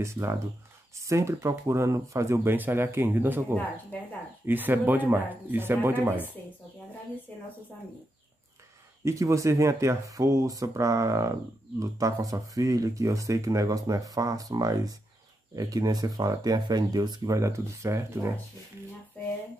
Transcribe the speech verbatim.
desse lado, sempre procurando fazer o bem sem olhar quem, viu, Socorro? Verdade, verdade. Isso é bom demais. Isso é bom demais. Só tem agradecer nossos amigos. E que você venha ter a força para lutar com a sua filha, que eu sei que o negócio não é fácil, mas é que nem você fala, tenha fé em Deus que vai dar tudo certo, né? Minha fé